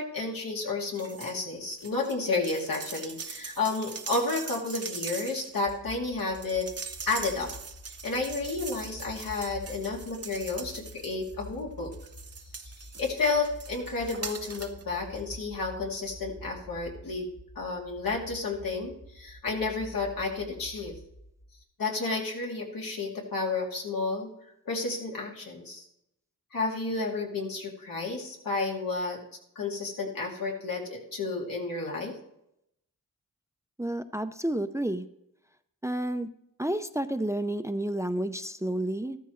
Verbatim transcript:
entries or small essays. Nothing serious actually. Um, over a couple of years, that tiny habit added up. And I realized I had enough materials to create a whole book. It felt incredible to look back and see how consistent effort lead, um, led to something I never thought I could achieve. That's when I truly appreciate the power of small, persistent actions. Have you ever been surprised by what consistent effort led to in your life? Well, absolutely. And I started learning a new language slowly,